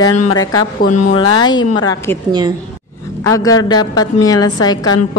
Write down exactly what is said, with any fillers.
dan mereka pun mulai merakitnya. Agar dapat menyelesaikan